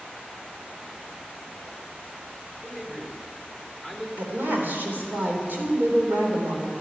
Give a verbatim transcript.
At last she spied two little Ragamuffins.